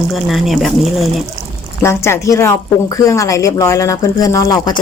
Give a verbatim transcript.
เพื่อนๆนะเนี่ยแบบนี้เลยเนี่ยหลังจากที่เราปรุงเครื่องอะไรเรียบร้อยแล้วนะเพื่อนๆเนาะเราก็จะ